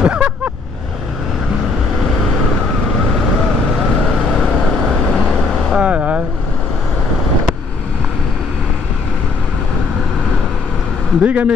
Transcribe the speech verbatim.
Ai, ai. Dígame